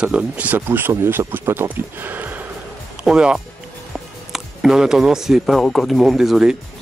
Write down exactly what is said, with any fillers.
ça donne. Si ça pousse, tant mieux, ça pousse pas, tant pis. On verra. Mais en attendant, c'est pas un record du monde, désolé.